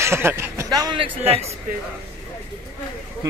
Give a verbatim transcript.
That one looks less big.